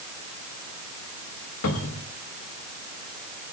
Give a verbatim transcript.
(no speech)